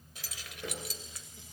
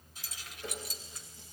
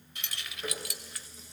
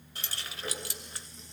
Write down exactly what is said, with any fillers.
(no speech)